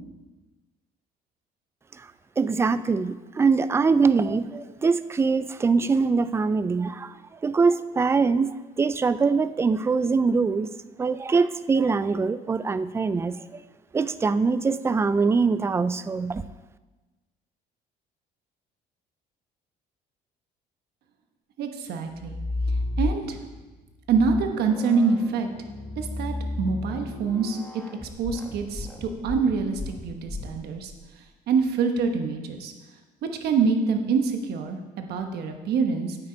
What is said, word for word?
Exactly. And I believe this creates tension in the family because parents they struggle with enforcing rules while kids feel anger or unfairness which damages the harmony in the household. Exactly. And another concerning effect is that mobile phones it expose kids to unrealistic beauty standards and filtered images, which can make them insecure about their appearance